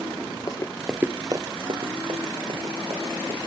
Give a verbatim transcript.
(no speech)